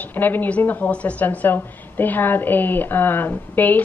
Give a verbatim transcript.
and I've been using the whole system. So they have a um, base